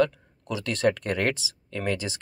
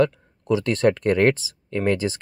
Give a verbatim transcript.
kurti set के rates, images